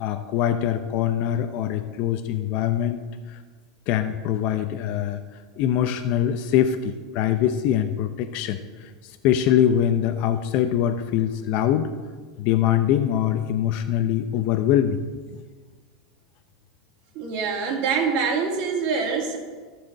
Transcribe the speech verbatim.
A quieter corner or a closed environment can provide uh, emotional safety, privacy, and protection, especially when the outside world feels loud, demanding, or emotionally overwhelming. Yeah, that balance is rare